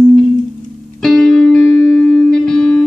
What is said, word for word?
(no speech)